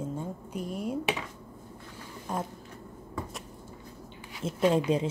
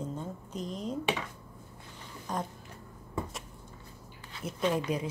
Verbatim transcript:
ng tin. At ito ay very